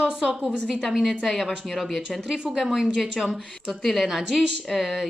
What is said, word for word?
soków z witaminy C. Ja właśnie robię centrifugę moim dzieciom. To tyle na dziś.